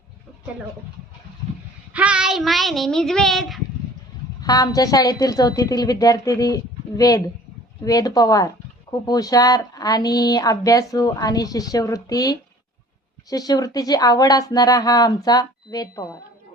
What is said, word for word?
चलो. हाय, माय name is वेद. हा आमच्या शाळेतील चौथीतील विद्यार्थी वेद वेद पवार. खूप हुशार आणि अभ्यासू आणि शिष्यवृत्ती शिष्यवृत्तीची आवड असणारा हा आमचा वेद पवार.